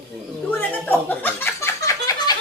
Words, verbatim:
ดูเลยกระจก